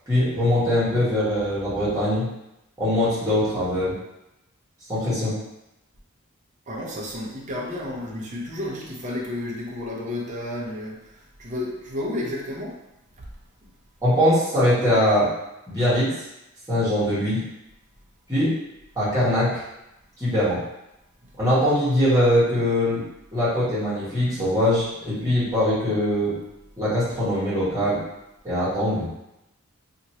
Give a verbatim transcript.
puis remonter un peu vers euh, la Bretagne. On monte de haut travers, sans pression. Par contre, ça sonne hyper bien, hein. Je me suis toujours dit qu'il fallait que je découvre la Bretagne. euh. Tu vas, tu vas où exactement? On pense s'arrêter à Biarritz, Saint-Jean-de-Luz, puis à Carnac, Quiberon. On a entendu dire euh, que la côte est magnifique, sauvage, et puis il paraît que la gastronomie locale est à attendre.